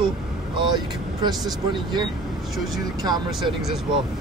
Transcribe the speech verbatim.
Uh, you can press this button here, shows you the camera settings as well.